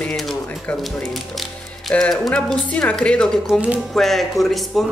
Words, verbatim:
meno è caduto dentro. Eh, una bustina credo che comunque corrisponda